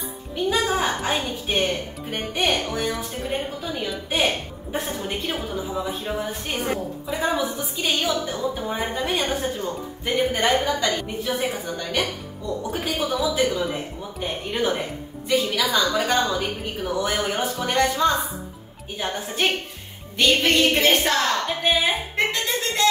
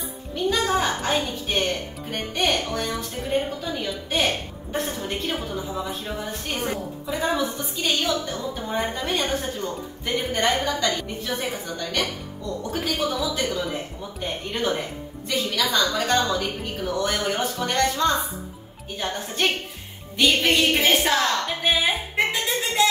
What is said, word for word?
みんなが会いに来てくれて応援をしてくれることによって私たちもできることの幅が広がるし、うん、これからもずっと好きでいいよって思ってもらえるために私たちも全力でライブだったり日常生活だったりねを送っていこうと思っているので思っているので、ぜひ皆さんこれからもディープギークの応援をよろしくお願いします。以上、私たちディープギークでした。